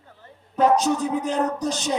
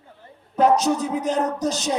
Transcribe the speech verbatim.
পক্ষজীবীদের উদ্দেশ্যে